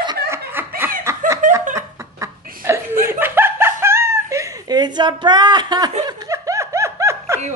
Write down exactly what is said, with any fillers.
It's a prank!